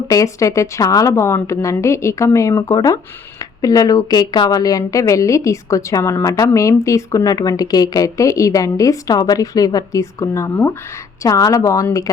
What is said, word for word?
Taste అయితే చాలా బాగుంటుందండి. ఇక మేము కూడా పిల్లలు కేక్ కావాలి అంటే వెళ్ళి తీసుకొచ్చామన్నమాట. మేము తీసుకున్నటువంటి కేక్ అయితే ఇదండి, స్ట్రాబెర్రీ ఫ్లేవర్ తీసుకున్నాము. చాలా బాగుంది.